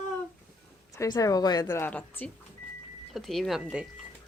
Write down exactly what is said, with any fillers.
살살 먹어 얘들아, 알았지? 혀 대이면 안 돼.